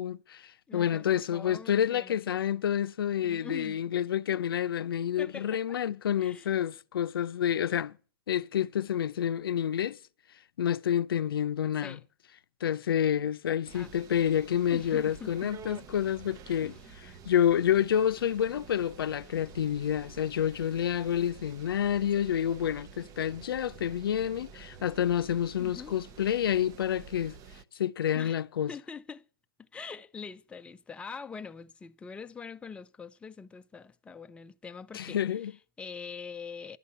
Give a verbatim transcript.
No Bueno, todo eso, pues tú eres la que sabe en todo eso de, de inglés, porque a mí la verdad me ha ido re mal con esas cosas de, o sea, es que este semestre en, en inglés no estoy entendiendo nada. Sí. Entonces, ahí sí Ah. te pediría que me ayudaras con hartas cosas porque yo, yo, yo soy bueno, pero para la creatividad. O sea, yo, yo le hago el escenario, yo digo, bueno, usted está allá, usted viene, hasta nos hacemos unos Ujú. cosplay ahí para que se crean la cosa. Listo, listo. Ah, bueno, pues si tú eres bueno con los cosplays, entonces está, está bueno el tema porque eh,